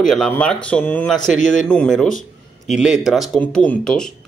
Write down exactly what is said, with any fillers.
La M A C son una serie de números y letras con puntos